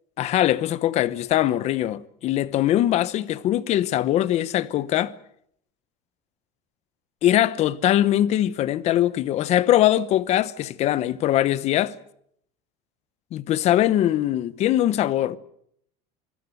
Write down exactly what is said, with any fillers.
Ajá, le puso coca y pues yo estaba morrillo. Y le tomé un vaso y te juro que el sabor de esa coca era totalmente diferente a algo que yo. O sea, he probado cocas que se quedan ahí por varios días y pues saben, tienen un sabor.